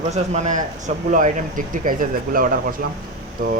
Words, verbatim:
Process মানে সবগুলো item ঠিক ঠিক আইছে যেগুলো অর্ডার করছিলাম। তো